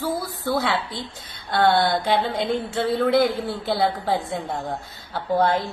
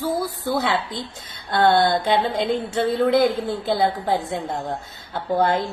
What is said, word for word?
So so happy. കാരണം എന്റെ ഇന്റർവ്യൂയിലൂടെ ആയിരിക്കും നിങ്ങൾക്ക് എല്ലാവർക്കും പരിചയം ഉണ്ടാവുക. അപ്പോൾ ആ